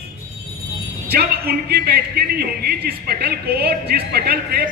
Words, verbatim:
जब उनकी बैठकें नहीं होंगी, जिस पटल को जिस पटल पे